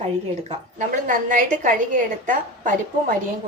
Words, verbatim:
കഴുകിയെടുക്കാം. നമ്മൾ നന്നായിട്ട് കഴുകിയെടുത്ത പരിപ്പും അരിയും